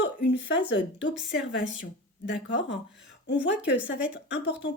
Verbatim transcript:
une phase d'observation, d'accord? On voit que ça va être important